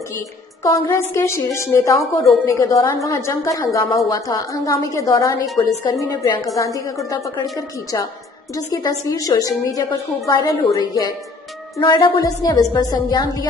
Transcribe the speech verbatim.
की। कांग्रेस के शीर्ष नेताओं को रोकने के दौरान वहां जमकर हंगामा हुआ था। हंगामे के दौरान एक पुलिसकर्मी ने प्रियंका गांधी का कुर्ता पकड़कर खींचा, जिसकी तस्वीर सोशल मीडिया पर खूब वायरल हो रही है। नोएडा पुलिस ने अब इस पर संज्ञान लिया